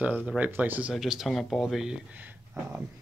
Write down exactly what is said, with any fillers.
uh, the right places. I just hung up all the um,